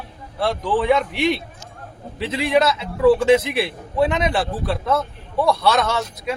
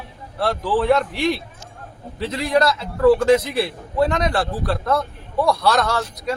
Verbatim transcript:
ਦੋ ਹਜ਼ਾਰ ਵੀਹ ਬਿਜਲੀ ਜਿਹੜਾ ਐਕਟ ਰੋਕਦੇ ਸੀਗੇ ਉਹ ਇਹਨਾਂ ਨੇ ਲਾਗੂ ਕਰਤਾ। ਉਹ ਹਰ ਹਾਲਤ 'ਚ